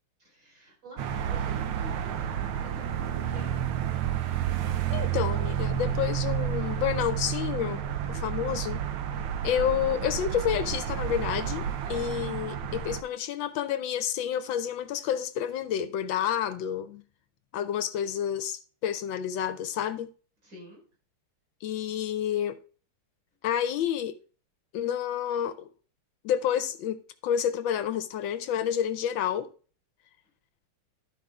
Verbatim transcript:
Então, amiga, depois de um burnoutzinho, o famoso, eu, eu sempre fui artista, na verdade, e, e principalmente na pandemia, assim, eu fazia muitas coisas para vender, bordado, algumas coisas personalizadas, sabe? Sim. E aí, no, depois comecei a trabalhar num restaurante, eu era gerente geral,